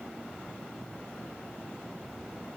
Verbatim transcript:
(no speech)